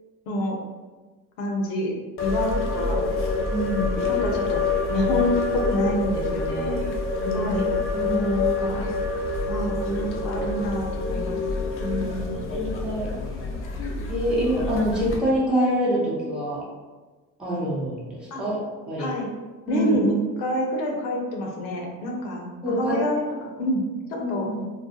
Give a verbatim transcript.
の感じ言われると、うん、なんかちょっと日本っぽくないんですよね。すごい。うん、だから、ああ、こんなとこあるんだと思います。うん。ええ。えー、今、あの、実家に帰られる時はあるんですあ、か？やっぱり。はい。年にうん。にかいぐらい帰ってますね。なんか、母親お帰りがうん、ちょっとうん。